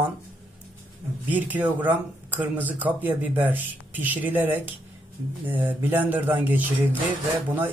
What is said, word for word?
bir kilogram kırmızı kapya biber pişirilerek blenderdan geçirildi ve buna